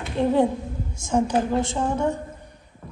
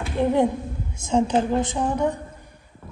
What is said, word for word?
ببین سنتر باشه آره